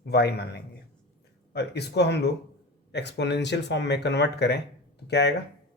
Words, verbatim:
Y मान लेंगे और इसको हम लोग एक्सपोनेंशियल फॉर्म में कन्वर्ट करें तो क्या आएगा,